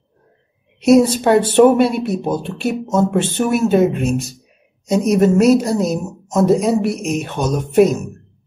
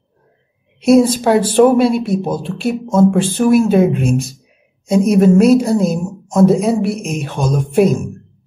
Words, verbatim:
He inspired so many people to keep on pursuing their dreams and even made a name on the N B A Hall of Fame.